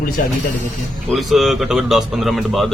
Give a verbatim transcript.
Police ਆ ਗਈ ਤੁਹਾਡੇ ਕੋਲ? ਪੁਲਿਸ ਘੱਟੋ ਘੱਟ ਦਸ ਪੰਦਰਾਂ ਮਿੰਟ ਬਾਅਦ